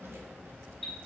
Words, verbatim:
(no speech)